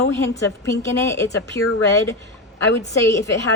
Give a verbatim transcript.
No hint of pink in it. It's a pure red. I would say if it had